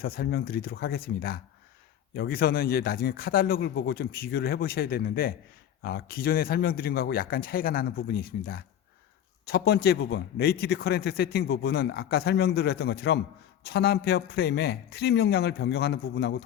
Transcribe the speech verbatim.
더 설명드리도록 하겠습니다. 여기서는 이제 나중에 카탈로그를 보고 좀 비교를 해 보셔야 되는데 아, 기존에 설명드린 거하고 약간 차이가 나는 부분이 있습니다. 첫 번째 부분, 레이티드 커런트 세팅 부분은 아까 설명드렸던 것처럼 천 암페어 프레임의 트림 용량을 변경하는 부분하고